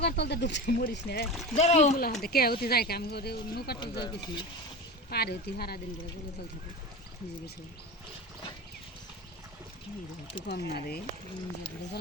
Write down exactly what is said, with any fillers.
করতে ঢুকছে মরিস না ধরো বলা হতে কে হতে যায় কাম করে নৌকা তো যাও কিছু পার হতে সারা দিন ধরে চলে চল থাকে বুঝে গেছে তুই কম না রে